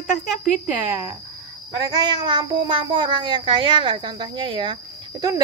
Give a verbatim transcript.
kualitasnya beda. Mereka yang mampu-mampu orang yang kaya lah contohnya ya, itu